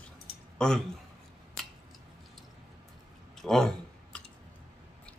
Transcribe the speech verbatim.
음. 어.